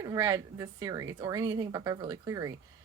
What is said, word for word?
haven't read this series or anything about Beverly Cleary,